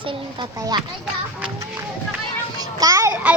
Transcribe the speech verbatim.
Siling tataya. Kal,